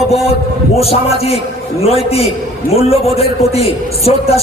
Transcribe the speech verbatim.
বোধ ও সামাজিক নৈতিক মূল্যবোধের প্রতি শ্রদ্ধা